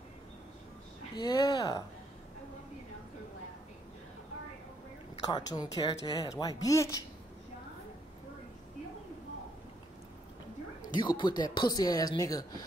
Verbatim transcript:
Yeah. Cartoon character ass white bitch. You could put that pussy ass nigga